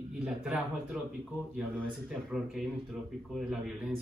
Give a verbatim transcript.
y la trajo al trópico y habló de ese terror que hay en el trópico, de la violencia.